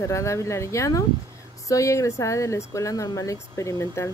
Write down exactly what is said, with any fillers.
Ávila Arellano. Soy egresada de la Escuela Normal Experimental